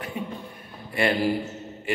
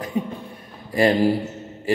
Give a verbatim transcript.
And